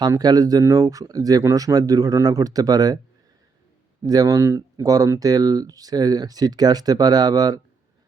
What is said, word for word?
খামখেয়ালির জন্য যে কোনো সময় দুর্ঘটনা ঘটতে পারে, যেমন গরম তেল ছিটকে আসতে পারে, আবার